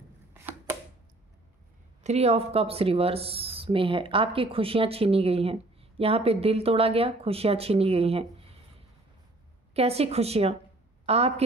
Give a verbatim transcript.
Three of cups reverse में है, आपकी खुशियाँ छीनी गई हैं। यहाँ पे दिल तोड़ा गया, खुशियाँ छीनी गई हैं। कैसी खुशियाँ? आपकी